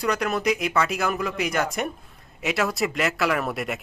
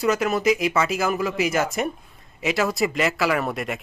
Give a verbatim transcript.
সুরাতের মধ্যে এই পার্টি গাউনগুলো পেয়ে যাচ্ছেন। এটা হচ্ছে ব্ল্যাক কালারের মধ্যে, দেখেন